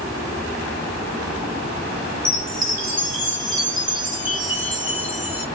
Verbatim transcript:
(no speech)